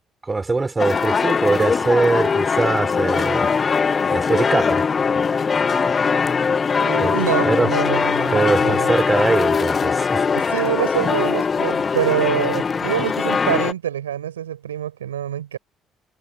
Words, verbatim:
Cuando se pone esa destrucción podría ser quizás eh, la suricata. Pero puedo estar cerca de ahí, entonces. La mente lejana es ese primo que no, no encaja.